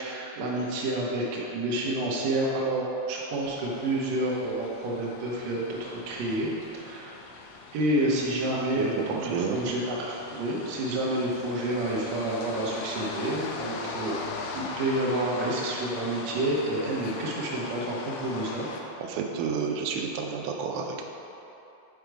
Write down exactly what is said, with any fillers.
la l'amitié avec le financier encore, je pense que plusieurs euh, problèmes peuvent euh, être créés. Et euh, si jamais euh, le projet, oui, si jamais le projet n'arrive pas à avoir la succédé, donc, euh, il peut y avoir un risque sur l'amitié. Qu'est-ce que je pense en fait de ça? En fait, euh, je suis totalement d'accord avec